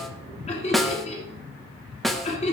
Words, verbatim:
(no speech)